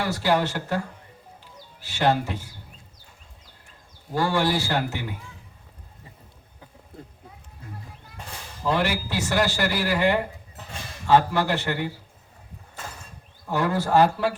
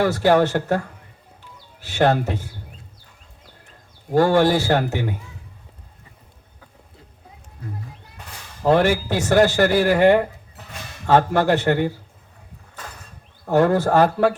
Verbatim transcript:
उसकी आवश्यकता शांति, वो वाली शांति नहीं। और एक तीसरा शरीर है आत्मा का शरीर, और उस आत्मा